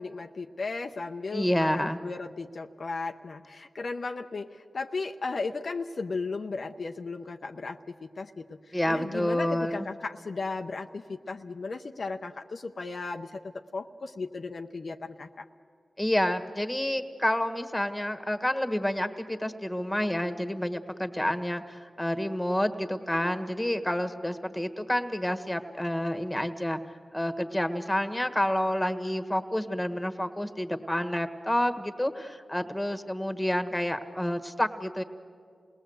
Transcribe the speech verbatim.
Nikmati teh sambil Iya. menyusui roti coklat. Nah, keren banget nih. Tapi, eee, itu kan sebelum berarti ya, sebelum Kakak beraktivitas gitu. Iya, Nah, gimana ketika betul. Kakak sudah beraktivitas, gimana sih cara Kakak tuh supaya bisa tetap fokus gitu dengan kegiatan Kakak? Iya, jadi kalau misalnya, eee, kan lebih banyak aktivitas di rumah ya, jadi banyak pekerjaan yang, eee, remote gitu kan. Jadi kalau sudah seperti itu kan tinggal siap, eee, ini aja, eee, kerja. Misalnya kalau lagi fokus, benar-benar fokus di depan laptop gitu, eee, terus kemudian kayak, eee, stuck gitu